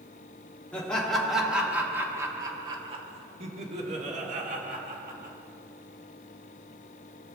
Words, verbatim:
(no speech)